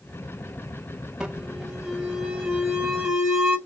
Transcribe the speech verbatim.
(no speech)